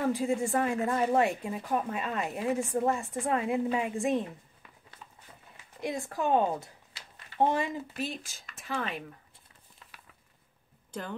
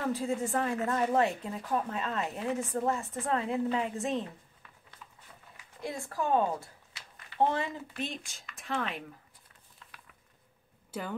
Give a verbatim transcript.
come to the design that I like and it caught my eye, and it is the last design in the magazine. It is called On Beach Time. Don't